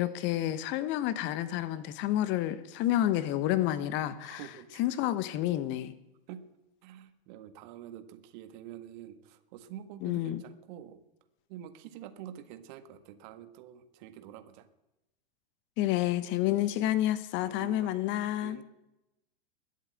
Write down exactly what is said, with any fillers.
이렇게 설명을 다른 사람한테 사물을 설명한 게 되게 오랜만이라 생소하고 재미있네. 네, 우리 다음에도 또 기회 되면은 어, 스무고개도 음, 괜찮고 뭐 퀴즈 같은 것도 괜찮을 것 같아. 다음에 또 재밌게 놀아보자. 그래, 재밌는 시간이었어. 다음에 만나. 음.